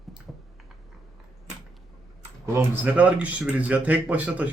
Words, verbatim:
Ulan biz ne kadar güçlü biriz ya. Tek başına taşıyor.